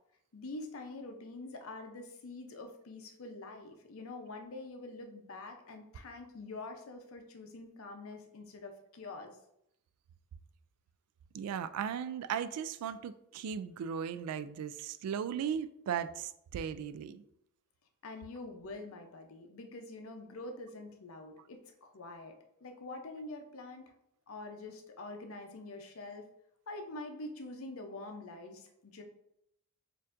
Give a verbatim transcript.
These tiny routines are the seeds of peaceful life. You know, one day you will look back and thank yourself for choosing calmness instead of chaos. Yeah, and I just want to keep growing like this, slowly but steadily. And you will, my buddy, because you know, growth isn't loud, it's quiet. Like watering your plant, or just organizing your shelf, or it might be choosing the warm lights.